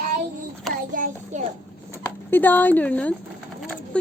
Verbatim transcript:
Bir daha aynı ürünün.